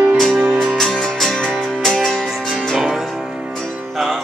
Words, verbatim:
(no speech)